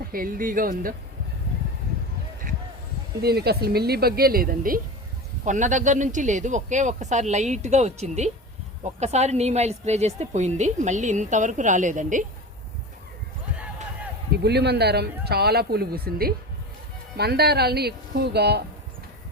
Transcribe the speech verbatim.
హెల్దీగా ఉందో. దీనికి అసలు మిల్లీ బగ్గే లేదండి, కొన్న దగ్గర నుంచి లేదు. ఒకే ఒక్కసారి లైట్గా వచ్చింది, ఒక్కసారి నీమ్ ఆయిల్ స్ప్రే చేస్తే పోయింది, మళ్ళీ ఇంతవరకు రాలేదండి. ఈ బుల్లి మందారం చాలా పూలు పూసింది. మందారాలని ఎక్కువగా